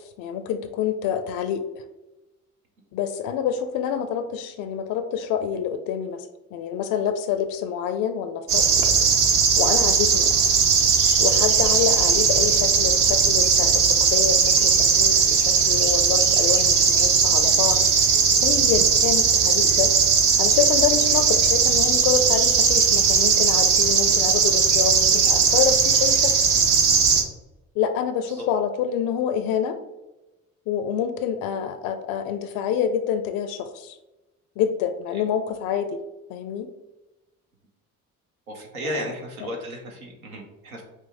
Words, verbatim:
يعني ممكن تكون ت تعليق. بس أنا باشوف إن أنا ما طلبتش يعني ما طلبتش رأي اللي قدّامي مثلًا، يعني أنا مثلًا لابسة لبس معيّن ولنفترض وأنا عاجبني وحد علّق عليه بأي شكل، بشكل س سخرية، بشكل سخيف، بشكل والله الألوان مش مناسبة على بعض، أيًا كان التعليق ده، أنا شايفة إن ده مش نقد، شايفة إن هو مجرد تعليق سخيف مثلًا ممكن أعدّيه، ممكن آخده بهزار، ممكن أتصرّف فيه بأي شكل. لأ، أنا باشوفه على طول إن هو إهانة و وممكن أ أبقى اندفاعية جدًا تجاه الشخص، جدًا، مع إنه أيوه. موقف عادي، فاهمني؟ هو في الحقيقة يعني إحنا في الوقت اللي إحنا فيه اهم، إحنا ف